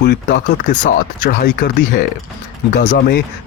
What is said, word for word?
पूरी ताकत के साथ चढ़ाई कर दी है। गाजा में